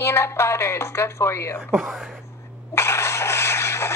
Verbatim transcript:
Peanut butter is good for you.